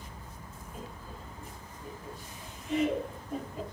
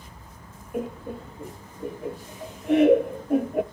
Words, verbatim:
(no speech)